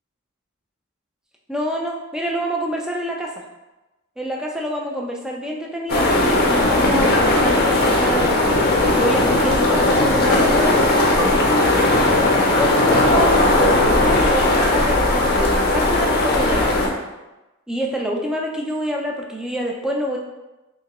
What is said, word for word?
No, no, mira, lo vamos a conversar en la casa. En la casa lo vamos a conversar bien detenidamente. Vamos a tratar de pasar la vergüenza. Voy a pedir disculpas a tu pareja y voy a hacer todo lo posible para poder tratar de pasarte lo más rápida que pueda de la casa. Y esta es la última vez que yo voy a hablar porque yo ya después no voy